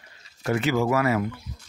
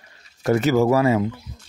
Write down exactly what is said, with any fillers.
कल्कि भगवान हैं हम।